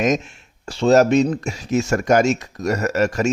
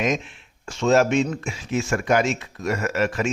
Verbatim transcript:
soybean की सरकारी खरीद